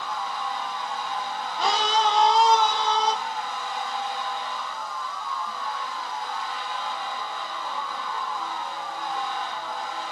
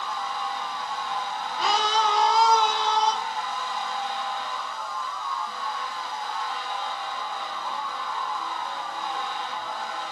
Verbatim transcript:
(no speech)